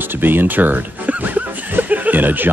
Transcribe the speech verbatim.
to be interred in a giant